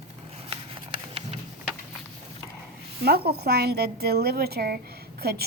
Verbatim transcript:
Muggleclimb, the Deliverer, could